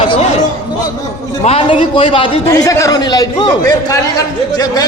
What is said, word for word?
मान लो कि कोई बात ही तुम इसे करो नहीं लाइट को फिर कारीगर